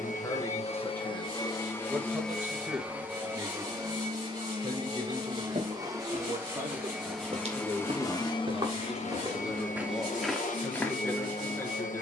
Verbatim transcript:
Parties such as what public security can be given to the people, what private expenses to those who, in opposition to the letter of the law, have been generously measured